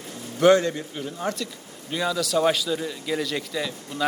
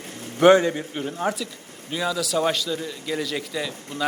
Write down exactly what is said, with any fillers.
böyle bir ürün. Artık dünyada savaşları gelecekte bunlar